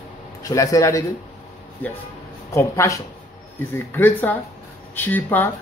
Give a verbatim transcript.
Shall I say that again? Yes. Compassion is a greater, cheaper,